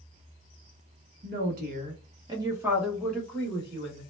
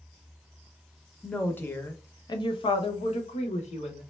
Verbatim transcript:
"No, dear, and your father would agree with you in the